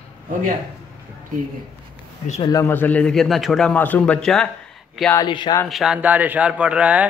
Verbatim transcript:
हो गया, ठीक है। बिस्मिल्लाह मसल्ले। देखिए इतना छोटा मासूम बच्चा क्या आलीशान शानदार इशार पढ़ रहा है।